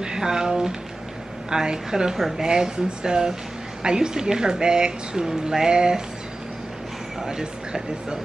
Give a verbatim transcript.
how I cut up her bags and stuff. I used to get her bag to last. Oh, I just cut this up.